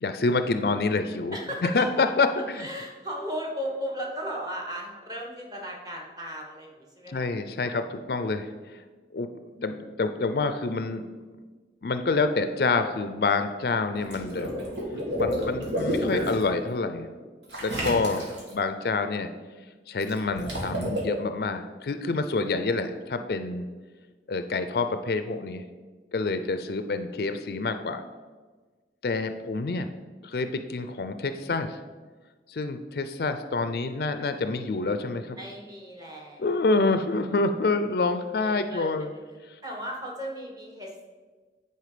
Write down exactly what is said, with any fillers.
อยากซื้อมากินตอนนี้เลยหิว พอพูดปุ๊บปุ๊บ แล้วก็แบบว่า อะ เริ่มจินตนาการตาม อะไรอย่างงี้ใช่ไหมใช่ คะ? ใช่ครับ ถูกต้องเลย อุ แต่ แต่ แต่ว่าคือมัน มันก็แล้วแต่เจ้า คือบางเจ้าเนี่ยมันแบบ มัน มัน มันไม่ค่อยอร่อยเท่าไร แล้วก็บางเจ้าเนี่ยใช้น้ำมันสับเยอะมาก ๆ คือ คือมันส่วนใหญ่เนี่ยแหละ ถ้าเป็น เอ่อ ไก่ทอดประเภทพวกนี้ ก็เลยจะซื้อเป็น KFC มากกว่า แต่ผมเนี่ยเคยไปกินของ Texas ซึ่ง Texas ตอนนี้น่า น่าจะไม่อยู่แล้วใช่ไหมครัไบ? ม่มีแล้ว ร้องไห้ไม่เหมือนก่อน เดิม แต่ว่าเขาจะมี BTS